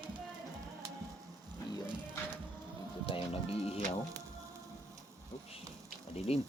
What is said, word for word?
Yun. Dito tayo nag-iihaw. Oops, madilim.